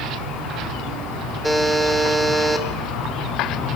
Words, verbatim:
(no speech)